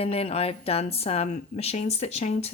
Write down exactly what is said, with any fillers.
And then I've done some machine stitching to